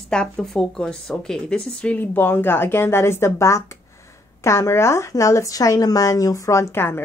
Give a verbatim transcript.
Tap to focus. Okay, this is really bongga. Again, that is the back camera. Now let's try naman yung front camera.